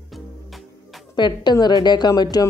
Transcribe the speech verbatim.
പെട്ടെന്ന് റെഡിയാക്കാൻ പറ്റും.